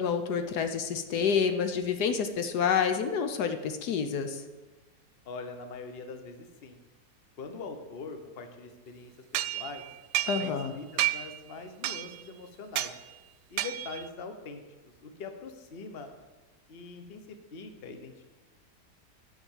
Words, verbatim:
o autor traz esses temas de vivências pessoais e não só de pesquisas? Olha, na maioria das vezes sim. Quando o autor compartilha experiências pessoais, a Aham. escrita traz mais nuances emocionais e detalhes autênticos, o que aproxima e intensifica a identificação.